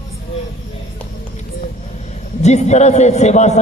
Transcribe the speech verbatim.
जिस तरह से सेवा